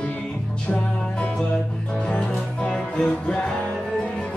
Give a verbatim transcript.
We try, but cannot fight the gravity.